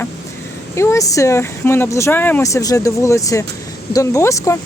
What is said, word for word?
І ось ми наближаємося вже до вулиці Дон Боско.